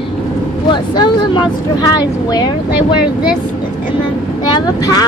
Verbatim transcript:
what some of the Monster Highs wear. They wear this, and then they have a paddle.